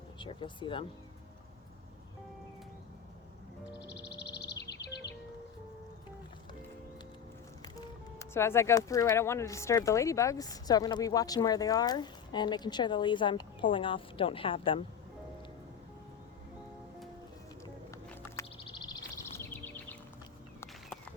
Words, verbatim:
Not sure if you'll see them. So as I go through, I don't want to disturb the ladybugs, so I'm going to be watching where they are and making sure the leaves I'm pulling off don't have them.